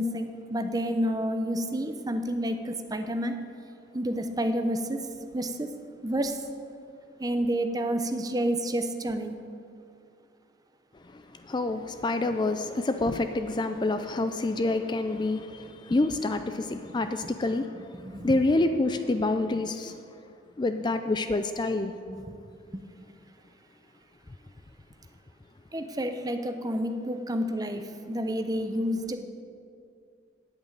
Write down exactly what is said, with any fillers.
But then uh, you see something like a Spider-Man into the Spider versus versus verse, and that uh, C G I is just stunning. Oh, Spider Verse is a perfect example of how C G I can be used artifici- artistically. They really pushed the boundaries with that visual style. It felt like a comic book come to life. The way they used